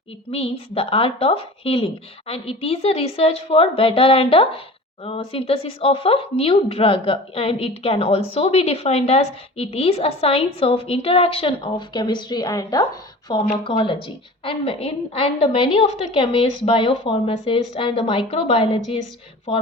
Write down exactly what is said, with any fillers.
It means the art of healing, and it is a research for better and a uh, synthesis of a new drug. And it can also be defined as it is a science of interaction of chemistry and uh, pharmacology. And in and many of the chemists, biopharmacists, and the microbiologists,